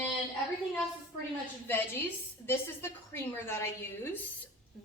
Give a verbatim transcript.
And everything else is pretty much veggies. This is the creamer that I use.